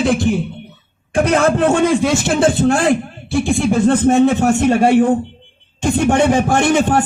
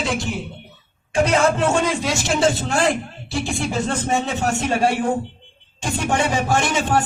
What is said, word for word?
देखिए, कभी आप लोगों ने इस देश के अंदर सुना है कि किसी बिजनेसमैन ने फांसी लगाई हो, किसी बड़े व्यापारी ने फांसी